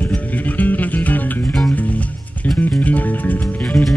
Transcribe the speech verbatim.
(no speech)